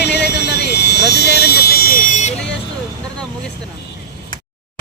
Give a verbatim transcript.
ఏదైతే ఉన్నది రద్దు చేయాలని చెప్పేసి తెలియజేస్తూ ఇంతటితో ముగిస్తున్నాను.